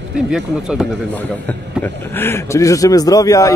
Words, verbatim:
W tym wieku no co będę wymagał? Czyli życzymy zdrowia.